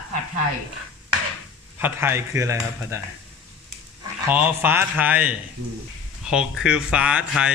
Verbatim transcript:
ผัดไทยผัดไทยคืออะไรครับผัดไทยหอฟ้าไทยหกคือฟ้าไทย